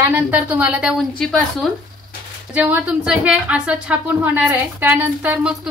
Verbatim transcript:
त्यानंतर तुम्हाला त्या उंचीपासून जेव्हा तुमचं हे असं छापून होणार आहे त्यानंतर मग